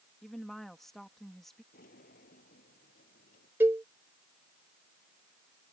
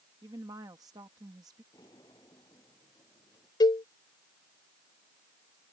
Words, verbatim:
Even Miles stopped in his speech.